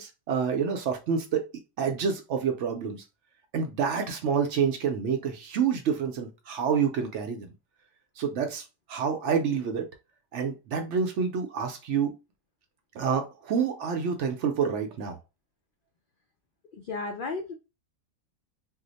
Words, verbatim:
uh, you know softens the edges of your problems, and that small change can make a huge difference in how you can carry them. So that's how I deal with it. And that brings me to ask you, uh, who are you thankful for right now? Yeah, right.